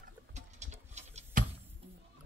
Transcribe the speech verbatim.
(no speech)